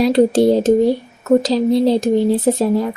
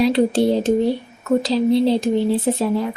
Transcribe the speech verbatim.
တန်းတူတည်ရသူတွေကိုထက်မြင့်တဲ့သူတွေနဲ့ဆက်ဆံတဲ့